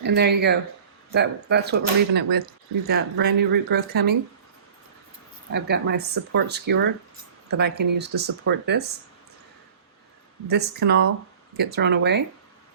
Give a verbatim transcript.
And there you go. That, that's what we're leaving it with. We've got brand new root growth coming. I've got my support skewer that I can use to support this. This can all get thrown away.